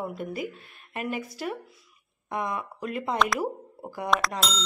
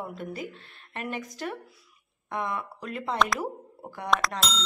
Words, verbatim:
ఉంటుంది. And next ఉల్లిపాయలు ఒక నాలుగు